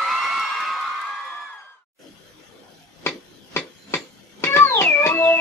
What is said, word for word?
(no speech)